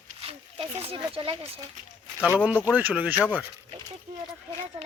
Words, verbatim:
এসে ছিল চলে গেছে। তালা বন্ধ করেই চলে গেছে আবার।